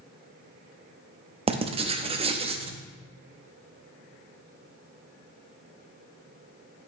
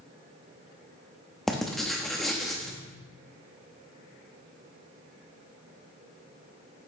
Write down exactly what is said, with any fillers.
(no speech)